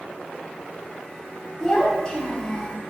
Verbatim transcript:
Your turn.